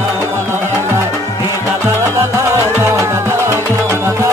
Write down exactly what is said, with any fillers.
(no speech)